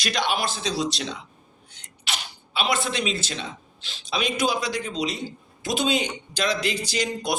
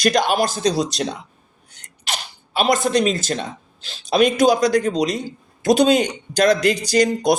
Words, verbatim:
সেটা আমার সাথে হচ্ছে না, আমার সাথে মিলছে না। আমি একটু আপনাদেরকে বলি, প্রথমে যারা দেখছেন